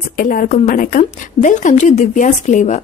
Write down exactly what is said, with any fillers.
எல்லாருக்கும் வணக்கம். Welcome to Divya's flavour.